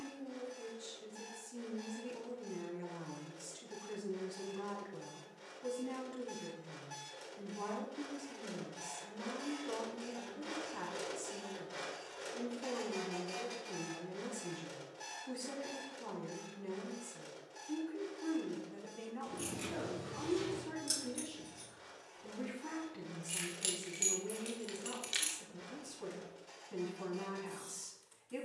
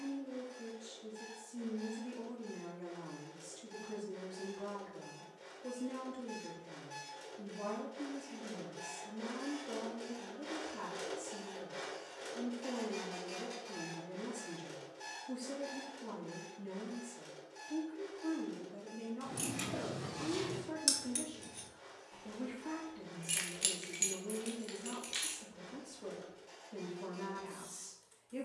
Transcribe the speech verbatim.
which, as it seems, the ordinary allowance to the prisoners in Glasgow was now delivered him, and while he was released, Molly brought me a little packet cylinder, informing me that it came by a messenger, who said it required no answer. Do you conclude that it may not be true under certain conditions, that refracted in some cases in a way that is not possible elsewhere? And for my house,